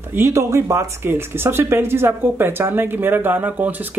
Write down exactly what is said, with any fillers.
ये तो हो गई बात स्केल्स की। सबसे पहली चीज आपको पहचानना है कि मेरा गाना कौन से